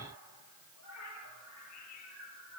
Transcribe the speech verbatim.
(no speech)